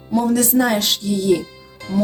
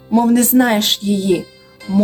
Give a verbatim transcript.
мов не знаєш її,